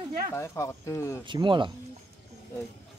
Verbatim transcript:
Tại kho từ chỉ mua là